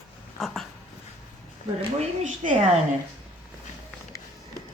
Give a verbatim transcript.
Aa, böyle boyayım işte yani.